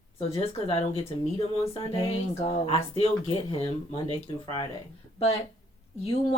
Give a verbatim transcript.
So just because I don't get to meet him on Sundays, I still get him Monday through Friday. But you want